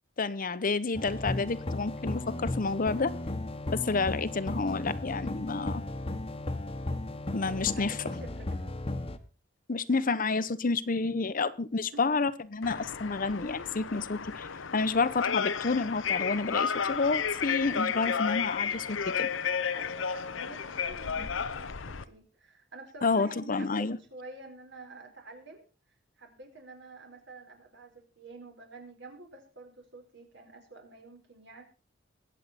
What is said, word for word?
تانية إعدادي، تالتة إعدادي كنت ممكن بفكر في الموضوع ده، بس لا لقيت إن هو لا يعني ما ما مش نافع مش نافع معايا صوتي، مش بي... مش بعرف إن أنا أصلا أغني، يعني سيبك من صوتي، أنا مش بعرف أطلع بالتون إن هو بتاع، وأنا بلاقي صوتي واطي، مش بعرف إن أنا أعلي صوتي كده. انا اه بصراحه يعني طبعا حابه أيوه. شويه ان انا اتعلم. حبيت ان انا مثلا ابقى بعزف بيانو وبغني جنبه، بس برضو صوتي كان اسوأ ما يمكن يعني.